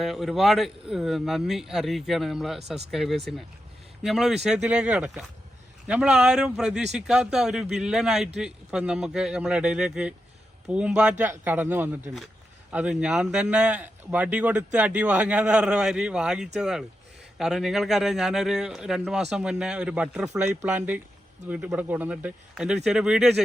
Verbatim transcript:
ഒരുപാട് നന്ദി അറിയിക്കുകയാണ് നമ്മളെ സബ്സ്ക്രൈബേഴ്സിനെ. നമ്മളെ വിഷയത്തിലേക്ക് കിടക്കാം. നമ്മളാരും പ്രതീക്ഷിക്കാത്ത ഒരു വില്ലനായിട്ട് ഇപ്പം നമുക്ക് നമ്മളെ ഇടയിലേക്ക് പൂമ്പാറ്റ കടന്നു വന്നിട്ടുണ്ട്. അത് ഞാൻ തന്നെ വടി കൊടുത്ത് അടി വാങ്ങാന്ന് പറഞ്ഞ മാതിരി വാങ്ങിച്ചതാണ്. കാരണം നിങ്ങൾക്കറിയാം, ഞാനൊരു രണ്ട് മാസം മുന്നേ ഒരു ബട്ടർഫ്ലൈ പ്ലാന്റ് വീട്ടിൽ ഇവിടെ കൊണ്ടുവന്നിട്ട് അതിൻ്റെ ഒരു ചെറിയ വീഡിയോ